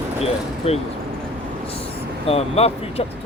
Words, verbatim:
Yeah, crazy. Um, Matthew chapter